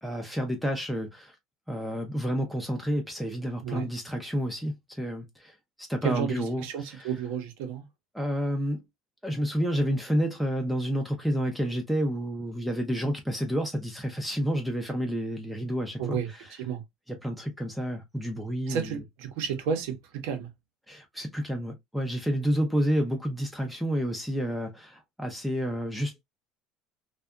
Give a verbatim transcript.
à faire des tâches, heu heu, vraiment concentrées et puis ça évite d'avoir plein de Ouais. distractions aussi. Tu sais, heu, si tu as Quel pas un genre de bureau distraction si tu es au bureau justement? Hem, je me souviens, j'avais une fenêtre, heu, dans une entreprise dans laquelle j'étais où il y avait des gens qui passaient dehors, ça distrait facilement, je devais fermer les les rideaux à chaque fois. Ouais, effectivement. Il y a plein de trucs comme ça, ou du bruit Ça tu ou du coup chez toi, c'est plus calme? c'est plus calme, ouais. Ouais, j'ai fait les deux opposés, beaucoup de distractions et aussi, heu, assez, heu, juste